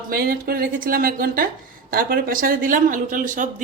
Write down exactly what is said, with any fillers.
marinate করে রেখেছিলাম এক ঘন্টা, তারপরে প্রেসারে দিলাম, আলু টালু সব